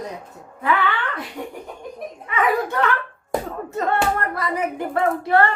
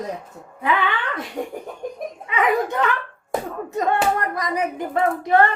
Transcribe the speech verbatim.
হ্যাঁ উঠো উঠো আমার বানের ডিব্বা উঠো।